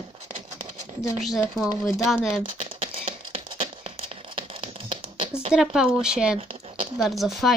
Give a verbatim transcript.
Dobrze, jak mam wydane. Zdrapało się. Bardzo fajnie.